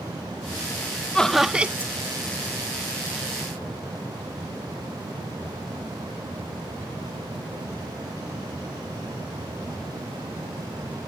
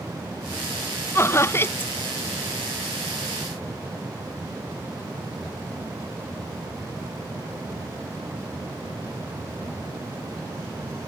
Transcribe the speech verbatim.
What?